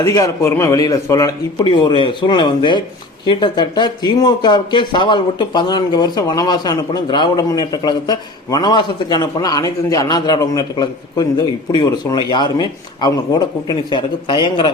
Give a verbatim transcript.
அதிகாரப்பூர்வமாக வெளியில் சொல்லலாம். இப்படி ஒரு சூழ்நிலை வந்து கிட்டத்தட்ட திமுகவுக்கே சவால் விட்டு பதினான்கு வருஷம் வனவாசம் அனுப்பணும், திராவிட முன்னேற்ற கழகத்தை வனவாசத்துக்கு அனுப்பணும், அனைத்து இந்திய அண்ணா திராவிட முன்னேற்ற கழகத்துக்கும் இந்த இப்படி ஒரு சூழ்நிலை. யாருமே அவங்க கூட கூட்டணி சேருக்கு தயங்குற